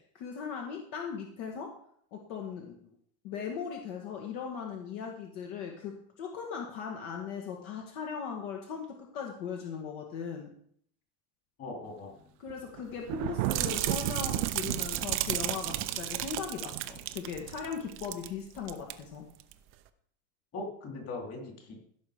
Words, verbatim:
그 사람이 땅 밑에서 어떤 매몰이 돼서 일어나는 이야기들을 그 조그만 관 안에서 다 촬영한 걸 처음부터 끝까지 보여주는 거거든. 어어어. 그래서 그게 펠로스를 설명 들으면서 그 영화가 갑자기 생각이 났어. 되게 촬영 기법이 비슷한 것 같아서. 어? 근데 나 왠지 기,